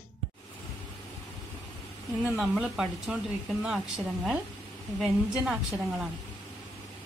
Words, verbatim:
ഇന്ന് നമ്മൾ പഠിച്ചുകൊണ്ടിരിക്കുന്ന അക്ഷരങ്ങൾ വ്യഞ്ജനാക്ഷരങ്ങളാണ്.